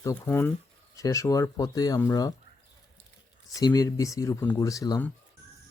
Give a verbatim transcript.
তখন শেষ হওয়ার পথে আমরা সিমের বীজ রোপণ করেছিলাম।